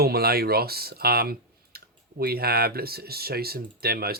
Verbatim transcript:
Normal A R O S. Um, we have, let's show you some demos.